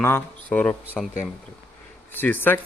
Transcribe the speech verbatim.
на сорок сантиметрів. Всі секції